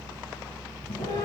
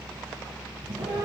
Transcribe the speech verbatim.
(no speech)